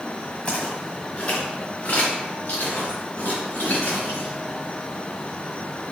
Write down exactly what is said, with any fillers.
(no speech)